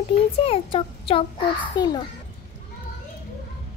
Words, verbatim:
ভিজে চকচক করছিল।